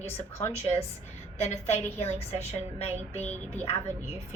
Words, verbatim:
your subconscious, then a theta healing session may be the avenue for